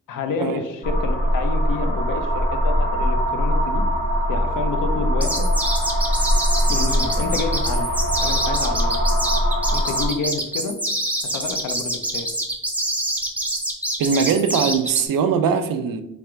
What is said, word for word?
حاليا الشركه اللي متعين فيها او باقي الشركات بقى بتاعت الالكترونيكس دي هي حرفيا بتطلب واحد ان انت جاي تتعلم، انا مش عايز اعلمك، انت جيلي جاهز كده هشغلك على بروجكتات. في المجال بتاع الصيانة بقى في ال...